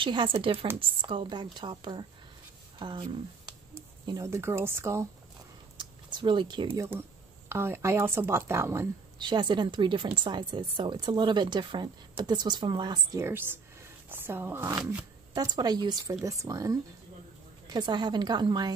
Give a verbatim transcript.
She has a different skull bag topper, um, you know, the girl skull. It's really cute. You'll, uh, I also bought that one. She has it in three different sizes, so it's a little bit different, but this was from last year's. So um, that's what I used for this one, because I haven't gotten my